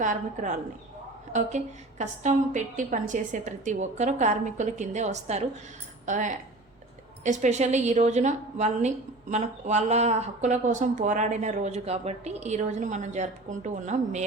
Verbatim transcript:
కార్మికురాలని. Okay, కష్టం పెట్టి పనిచేసే ప్రతి ఒక్కరూ కార్మికుల కిందే వస్తారు. ఎస్పెషల్లీ ఈ రోజున వాళ్ళని మన వాళ్ళ హక్కుల కోసం పోరాడిన రోజు కాబట్టి ఈ రోజున మనం జరుపుకుంటూ ఉన్నాం. మే